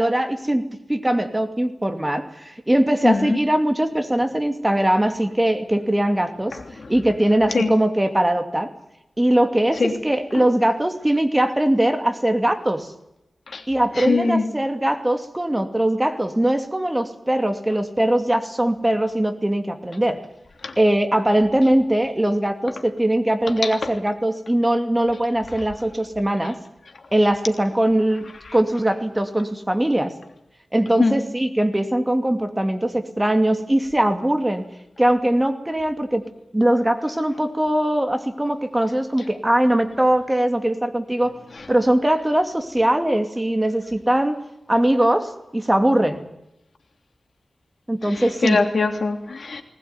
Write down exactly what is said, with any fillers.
y científica me tengo que informar. Y empecé a seguir a muchas personas en Instagram, así que, que crían gatos y que tienen así sí. como que para adoptar. Y lo que es sí. es que los gatos tienen que aprender a ser gatos. Y aprenden sí. a ser gatos con otros gatos. No es como los perros, que los perros ya son perros y no tienen que aprender. Eh, aparentemente, los gatos te tienen que aprender a ser gatos y no, no lo pueden hacer en las ocho semanas en las que están con, con sus gatitos, con sus familias. Entonces uh-huh. sí, que empiezan con comportamientos extraños y se aburren, que aunque no crean, porque los gatos son un poco así como que conocidos como que, ay, no me toques, no quiero estar contigo, pero son criaturas sociales y necesitan amigos y se aburren. Entonces sí. Qué gracioso.